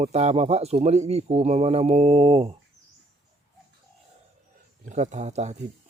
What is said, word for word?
ตามาพระสุมาลิวิภูมามนาโมเป็นคาถาตาทิพย์